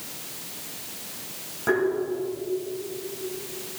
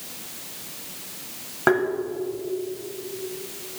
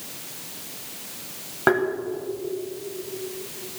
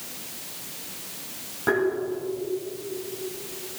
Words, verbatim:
(no speech)